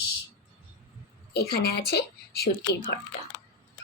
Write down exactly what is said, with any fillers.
এখানে আছে শুটকির ভর্তা।